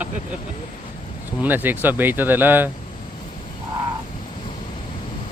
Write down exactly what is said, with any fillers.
ಸುಮ್ಮನೆ ಸಿಕ್ಸೋ ಬೇಯ್ತದಲ್ಲ.